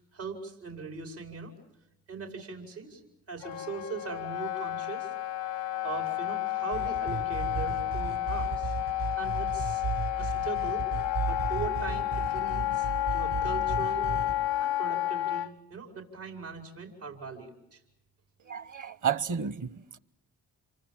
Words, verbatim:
helps in reducing, you know, inefficiencies as resources are more conscious of, you know, how they allocate their own hours. And it's a stable, but over time it leads to a cultural and productivity, you know, the time management are valued. Absolutely.